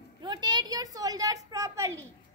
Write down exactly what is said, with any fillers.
Rotate your shoulders properly.